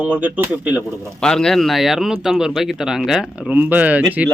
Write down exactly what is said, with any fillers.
உங்களுக்கு டூ ஃபிஃப்டியில் கொடுக்குறோம் பாருங்கள். நான் இரநூத்தம்பது ரூபாய்க்கு தராங்க, ரொம்ப சீப்.